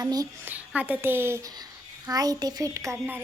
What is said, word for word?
आम्ही आता ते आहे ते फिट करणार आहे.